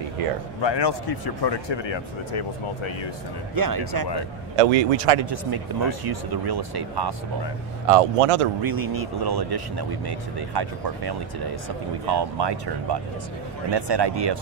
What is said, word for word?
here. Right, and it also keeps your productivity up, so the table's multi-use. And it yeah, exactly. Uh, we, we try to just make the most right. use of the real estate possible. Right. Uh, one other really neat little addition that we've made to the Hydroport family today is something we call My Turn buttons. And that's that idea of